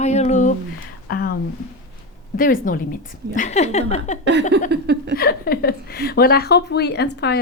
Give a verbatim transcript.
fire loop. Mm-hmm. um, there is no limit. Yeah, yes. Well, I hope we inspire